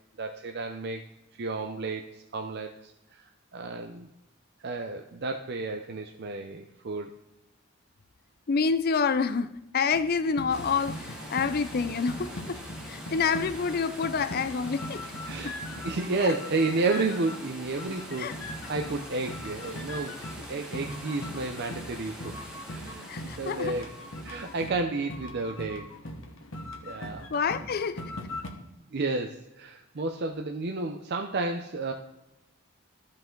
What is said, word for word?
That's it, and make few omelets, omelets, and uh, that way I finish my food. Means your egg is in all, all everything, you know. In every food you put a egg only. Yes, in every food, in every food, I put egg. uh, You know, egg, egg is my mandatory food. Without egg, I can't eat without egg. Yeah. Why? Yes. Most of the time, you know, sometimes uh,